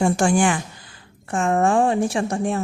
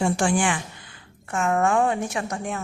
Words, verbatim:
Contohnya, kalau ini contohnya yang